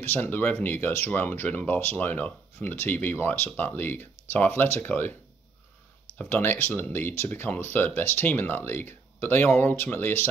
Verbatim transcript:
percent of the revenue goes to Real Madrid and Barcelona from the T V rights of that league. So Atletico have done excellently to become the third best team in that league, but they are ultimately a